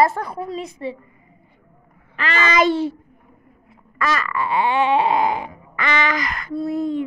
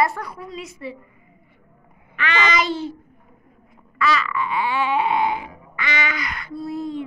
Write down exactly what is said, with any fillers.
اصلا خوب نیست. ای اه اه